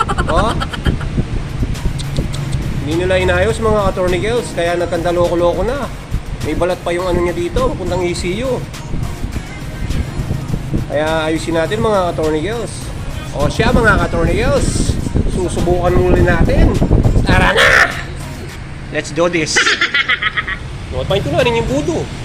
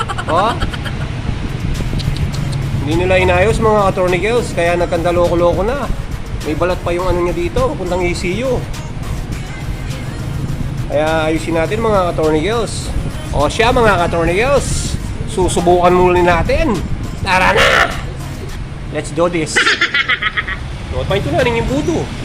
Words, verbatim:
Oh. Hindi nila inayos mga ka-tornicles, kaya nagkandaloko-loko na. May balat pa yung ano niya dito, papuntang E C U. Kaya ayusin natin mga ka-tornicles. O siya mga ka-tornicles, susubukan muli natin. Tara na! Let's do this. Noot pa ito na rin yung budo.